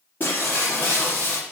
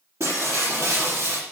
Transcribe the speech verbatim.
(no speech)